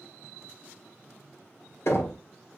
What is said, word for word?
(no speech)